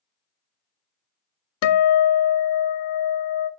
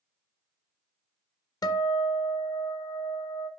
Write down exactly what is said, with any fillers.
(no speech)